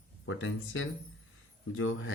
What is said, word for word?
potential जो है